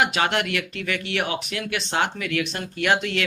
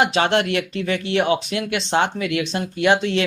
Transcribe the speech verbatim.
ज़्यादा रिएक्टिव है कि ये ऑक्सीजन के साथ में रिएक्शन किया तो ये